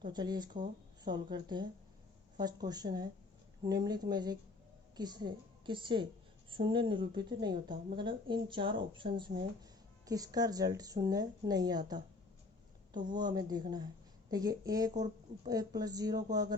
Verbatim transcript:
तो चलिए इसको सॉल्व करते हैं। फर्स्ट क्वेश्चन है, निम्नलिखित में से किस किससे शून्य निरूपित नहीं होता। मतलब इन चार ऑप्शंस में किसका रिजल्ट शून्य नहीं आता, तो वो हमें देखना है। देखिए एक और एक प्लस जीरो को अगर